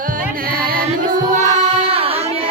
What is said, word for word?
Amen.